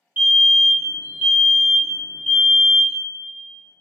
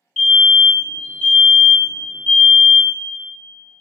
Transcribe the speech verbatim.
(no speech)